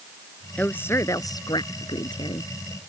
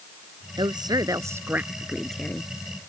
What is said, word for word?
Oh, sir, they'll scrap the green candy.